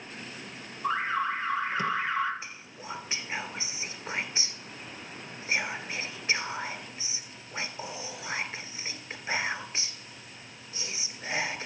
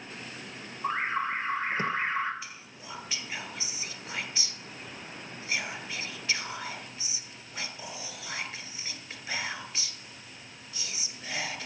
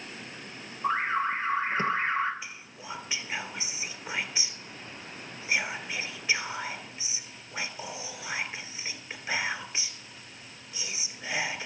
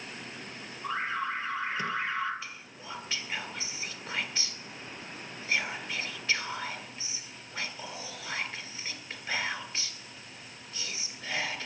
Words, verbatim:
Want to know a secret? There are many times when all I can think about is murder.